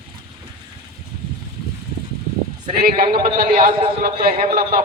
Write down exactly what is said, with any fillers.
శ్రీ గంగమ్మ తల్లి ఆశీస్సులతో హేమలత